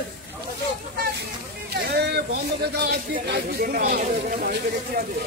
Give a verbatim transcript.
বন্ধ করে দাও আজকে কালকে